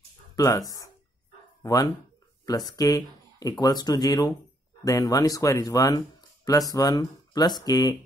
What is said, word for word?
plus one plus k equals to zero. Then one square is one plus one plus k